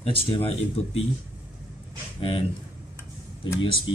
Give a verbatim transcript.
H D M I input B and the U S B